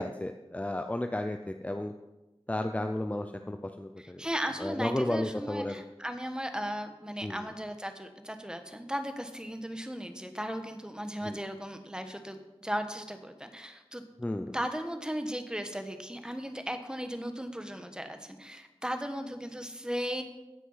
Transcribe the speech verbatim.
আছে আ অনেক আগে থেকে এবং তার গানগুলো মানুষ এখনো পছন্দ করে থাকে। হ্যাঁ, আ আসলে নগর নাইনটিজ এর বাউলের কথা সময় বলেন আমি আমার আ মানে হুম, আমার যারা চাচু চাচুরা আছেন তাদের কাছ থেকে কিন্তু আমি শুনি যে তারাও কিন্তু মাঝে, জি, মাঝে এরকম লাইভ শো তে যাওয়ার চেষ্টা করতেন। তো হুম, তাদের মধ্যে আমি যে ক্রেজটা দেখি আমি কিন্তু এখন এই যে নতুন প্রজন্ম যারা আছেন তাদের মধ্যেও কিন্তু সেই